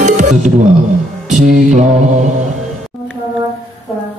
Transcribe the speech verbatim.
Kedua, Ciklo.